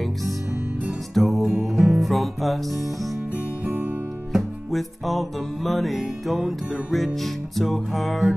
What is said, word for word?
Stole from us, with all the money going to the rich, so hard